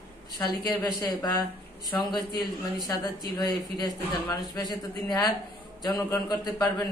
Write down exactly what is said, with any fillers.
শালিকের বেশে বা সঙ্গ চিল মানে সাদা চিল হয়ে ফিরে আসতে চান মানুষ বেশে, তো তিনি আর জন্মগ্রহণ করতে পারবেন।